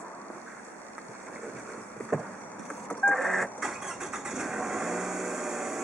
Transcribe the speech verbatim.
(no speech)